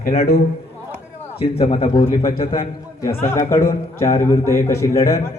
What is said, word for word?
खेळाडू चिंचमता बोर्ली पंचतन या संघाकडून चार विरुद्ध एक अशी लढत.